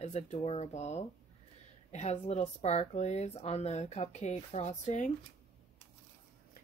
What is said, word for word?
is adorable. It has little sparklies on the cupcake frosting.